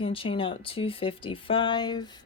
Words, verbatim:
and chain out two fifty-five,